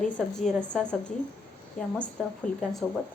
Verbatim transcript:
ही सब्जी रस्सा सब्जी या मस्त फुलक्यांसोबत